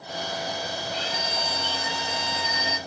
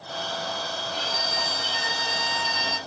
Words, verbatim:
(no speech)